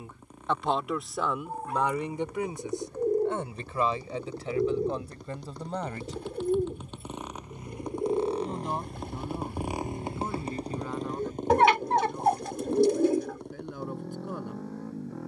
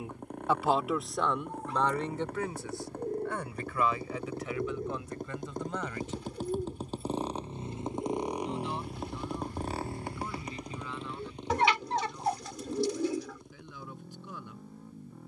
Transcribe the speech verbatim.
a potter's son marrying a princess, and we cry at the terrible consequence of the marriage. No, dog, no, no. Accordingly, he ran out of the dog, fell out of its collar.